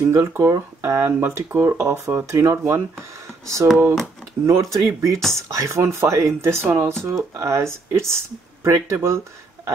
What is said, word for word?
single core and multi-core of uh, three oh one. So Note three beats iPhone five in this one also, as it's predictable